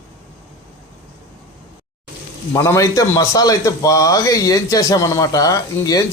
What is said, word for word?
మనమైతే మసాలా అయితే బాగా ఏం చేసామన్నమాట. ఇంకేం